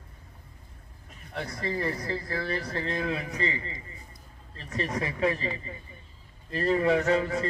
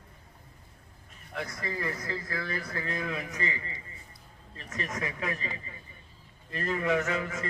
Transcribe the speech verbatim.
Asili asili seni seni nanti nanti sekali ini bahasa